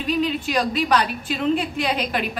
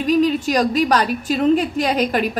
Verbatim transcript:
हिरवी मिरची अगदी बारीक चिरून घेतली आहे, कढीपत्ता